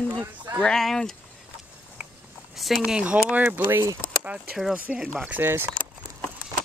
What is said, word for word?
the ground singing horribly about turtle sandboxes.